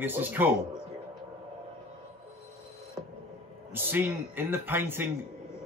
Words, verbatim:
This is cool. Seen in the painting